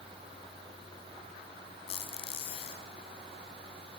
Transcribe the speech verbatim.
(no speech)